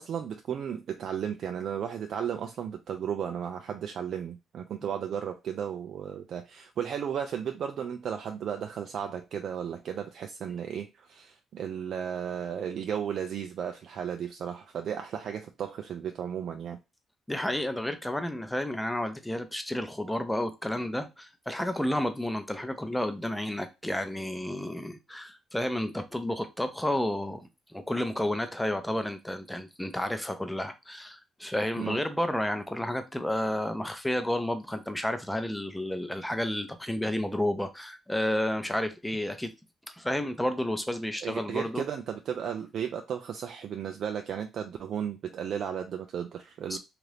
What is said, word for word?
اصلا بتكون اتعلمت، يعني لما الواحد اتعلم اصلا بالتجربه، انا ما حدش علمني، انا كنت بقعد اجرب كده وبتاع. والحلو بقى في البيت برضو ان انت لو حد بقى دخل ساعدك كده ولا كده، بتحس ان ايه، ال- الجو لذيذ بقى في الحاله دي بصراحه. فدي احلى حاجه في الطبخ في البيت عموما يعني. دي حقيقة، ده غير كمان ان فاهم يعني انا والدتي هي اللي بتشتري الخضار بقى والكلام ده، فالحاجة كلها مضمونة، انت الحاجة كلها قدام عينك يعني. فاهم، انت بتطبخ الطبخة و... وكل مكوناتها يعتبر انت انت انت عارفها كلها. فاهم، غير امم. بره يعني كل حاجة بتبقى مخفية جوه المطبخ، انت مش عارف هل ال- ال- الحاجة اللي طابخين بيها دي مضروبة، اه مش عارف ايه اكيد. فاهم انت برضو الوسواس بيشتغل غير كده برضو. انت بتبقى بيبقى الطبخ صحي بالنسبه لك، يعني انت الدهون بتقللها على قد ما تقدر،